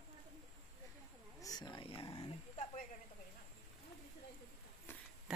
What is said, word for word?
So, ayan.